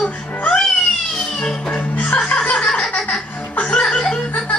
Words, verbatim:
(no speech)